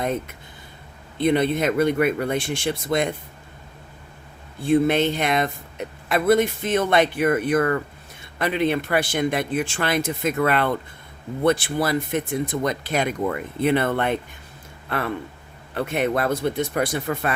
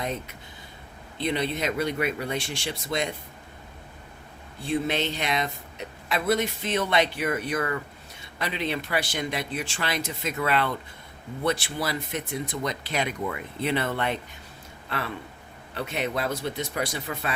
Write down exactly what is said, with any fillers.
like, you know, you had really great relationships with. You may have, I really feel like you're you're under the impression that you're trying to figure out which one fits into what category. You know, like, um, okay, well, I was with this person for five